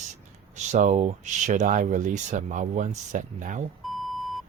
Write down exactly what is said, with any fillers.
So, should I release a Marvel one set now?